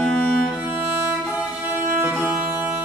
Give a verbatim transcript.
(no speech)